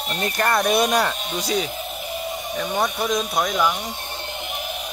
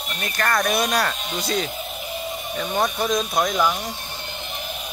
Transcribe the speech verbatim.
มันไม่กล้าเดินน่ะดูสิแม่มดเขาเดินถอยหลัง